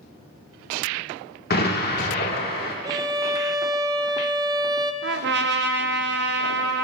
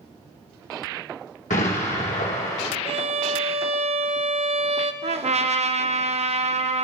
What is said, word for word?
(no speech)